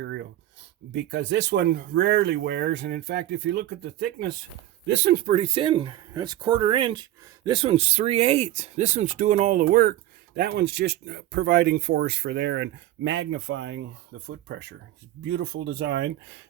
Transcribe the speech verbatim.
material, because this one rarely wears. And in fact, if you look at the thickness, this one's pretty thin. That's quarter inch. This one's three eighths. This one's doing all the work. That one's just providing force for there and magnifying the foot pressure. It's a beautiful design.